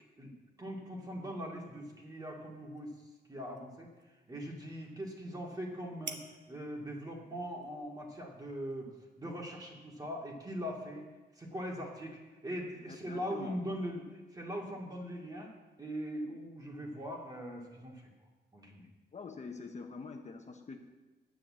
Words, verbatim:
quand, quand ça me donne la liste de ce qu'il y a comme nouveau et ce qui a avancé, et je dis qu'est-ce qu'ils ont fait comme euh, développement en matière de, de recherche et tout ça, et qui l'a fait, c'est quoi les articles, et c'est là où on me donne le, c'est là où ça me donne les liens et où je vais voir euh, ce qu'ils ont fait. Waouh, wow, c'est vraiment intéressant ce que